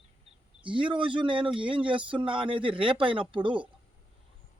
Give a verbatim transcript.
ఈరోజు నేను ఏం చేస్తున్నా అనేది రేపైనప్పుడు